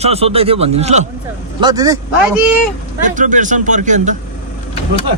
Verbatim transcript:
सोध्दै थियो भनिदिनुहोस् ल ल दिदी यत्रो बेरसम्म पर्ख्यो नि त